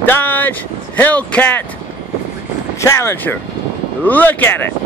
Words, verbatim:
Dodge Hellcat Challenger. Look at it.